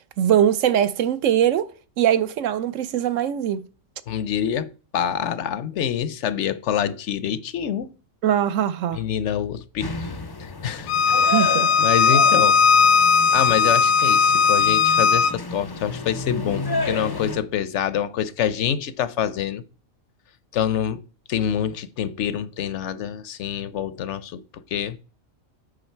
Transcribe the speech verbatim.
Vão o semestre inteiro e aí no final não precisa mais ir. Como diria, parabéns, sabia colar direitinho, Ah, haha. menina U S P. Mas então. Ah, mas eu acho que é isso. Tipo, a gente fazer essa torta, eu acho que vai ser bom, porque não é uma coisa pesada, é uma coisa que a gente tá fazendo. Então não tem um monte de tempero, não tem nada assim, voltando ao assunto, porque